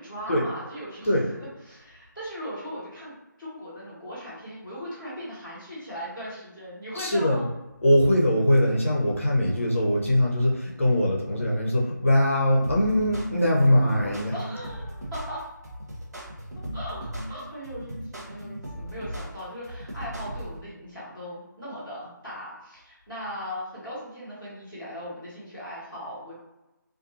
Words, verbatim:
抓嘛，这有什么？对。但是如果说我就看中国的那种国产片，我又会突然变得含蓄起来一段时间，你会这是的，样吗？我会的，我会的。像我看美剧的时候，我经常就是跟我的同事两个人说，Well, um, never mind。很有意思，很有意思，没有想到，就是爱好对我们的影响都那么的大。那很高兴今天能和你一起聊聊我们的兴趣爱好，我